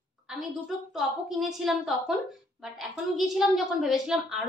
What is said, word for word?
আমি দুটো টপও কিনেছিলাম তখন, বাট এখন গিয়েছিলাম যখন ভেবেছিলাম আরো